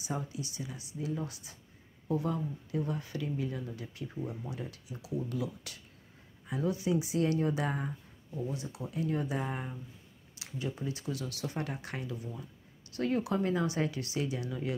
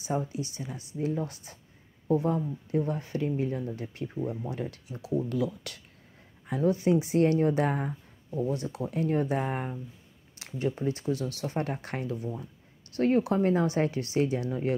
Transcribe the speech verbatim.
Southeasterners. They lost over, over three million of their people were murdered in cold blood. I don't think see any other, or what's it called, any other geopolitical zone suffer that kind of one. So you coming outside to say they are not, you're